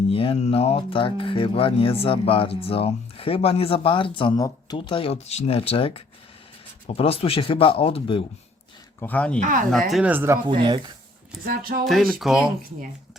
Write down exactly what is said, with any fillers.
Nie, no tak chyba nie za bardzo. Chyba nie za bardzo. No tutaj odcineczek po prostu się chyba odbył. Kochani, ale na tyle zdrapuniek. Zacząłeś tylko, pięknie.